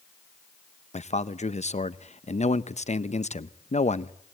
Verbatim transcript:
My father drew his sword, and no one could stand against him. No one.